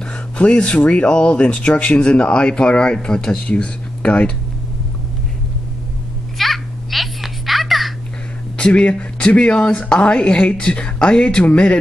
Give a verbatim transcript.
Please read all the instructions in the iPod or iPod Touch use guide. To be to be honest, I hate to I hate to admit it.